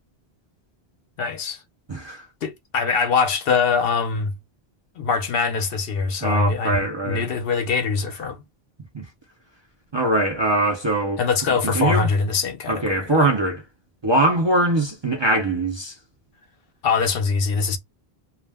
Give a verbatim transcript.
Nice. Did- I I watched the um March Madness this year, so I Oh, knew, I right, right. knew that where the Gators are from. All right. Uh, so And let's go for continue. four hundred in the same Okay, category then. four hundred. Longhorns and Aggies. Oh, this one's easy. This is